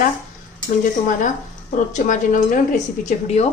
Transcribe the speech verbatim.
म्हणजे तुम्हाला रोजचे माझे नवनवीन रेसिपीचे व्हिडिओ